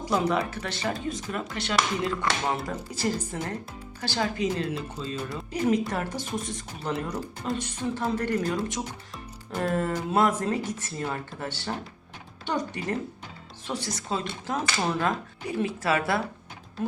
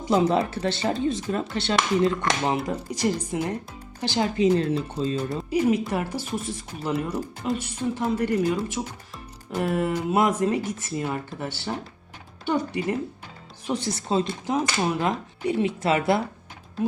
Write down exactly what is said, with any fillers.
Toplamda arkadaşlar yüz gram kaşar peyniri kullandım. İçerisine kaşar peynirini koyuyorum. Bir miktarda sosis kullanıyorum. Ölçüsünü tam veremiyorum. Çok e, malzeme gitmiyor arkadaşlar. dört dilim sosis koyduktan sonra bir miktarda